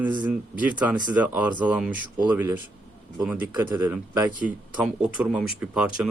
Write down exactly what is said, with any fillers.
bir tanesi de arızalanmış olabilir. Buna dikkat edelim. Belki tam oturmamış bir parçanın